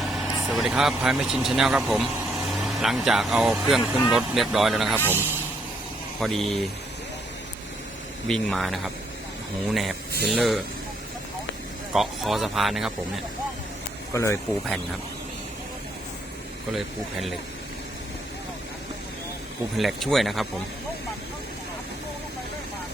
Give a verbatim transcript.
สวัสดีครับพายไม่ชินชาแนลครับผมหลังจากเอาเครื่องขึ้นรถเรียบร้อยแล้วนะครับผมพอดีวิ่งมานะครับหูแหนบเทรลเลอร์เกาะคอสะพานนะครับผมเนี่ยก็เลยปูแผ่นครับก็เลยปูแผ่นเหล็กปูแผ่นเหล็กช่วยนะครับผม